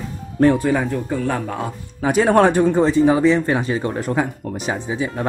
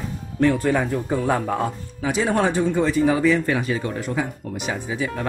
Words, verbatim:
没有最烂就更烂吧啊！那今天的话呢，就跟各位进行到这边，非常谢谢各位的收看，我们下期再见，拜拜。